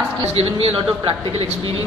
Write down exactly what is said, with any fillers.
It's given me a lot of practical experience.